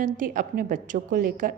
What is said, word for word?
दमयंती अपने बच्चों को लेकर